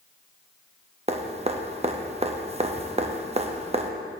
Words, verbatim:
(no speech)